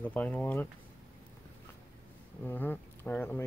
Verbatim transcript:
The vinyl on it. Mm-hmm. Alright, let me